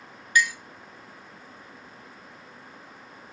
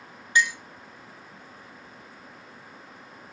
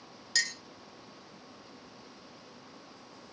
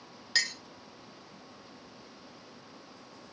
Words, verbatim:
(no speech)